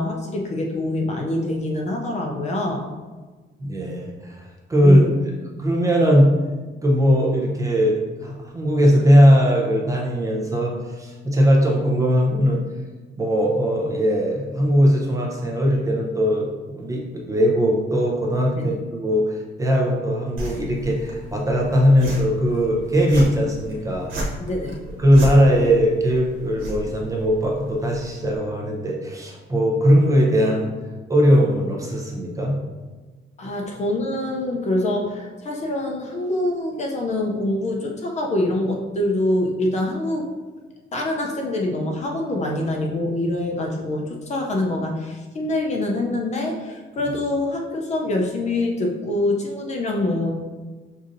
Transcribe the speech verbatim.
확실히 그게 도움이 많이 되기는 하더라고요. 예. 그 네. 그러면은 그 뭐 이렇게 하- 한국에서 대학을 다니면서 제가 좀 궁금한 거는 뭐 어, 예, 한국에서 중학생 어릴 때는 또 미, 외국 또 고등학교 미국 대학은 또 한국 이렇게 왔다 갔다 하면서 그 갭이 있지 않습니까? 네네. 그 나라의 교육을 뭐 이, 삼 년 못 받고 또 다시 시작하고 하는데 뭐 그런 거에 대한 어려움은 없었습니까? 아, 저는 그래서 사실은 한국에서는 공부 쫓아가고 이런 것들도 일단 한국 다른 학생들이 너무 학원도 많이 다니고 이래가지고 쫓아가는 거가 힘들기는 했는데 그래도 학교 수업 열심히 듣고 친구들이랑 뭐